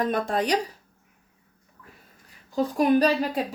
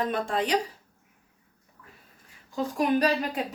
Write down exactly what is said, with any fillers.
المطايب خصكم بعد ما